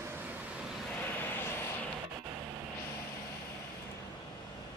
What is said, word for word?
(no speech)